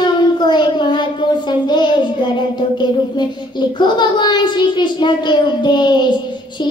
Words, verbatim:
उनको एक महत्वपूर्ण संदेश ग्रंथों के रूप में लिखो भगवान श्री कृष्ण के उपदेश।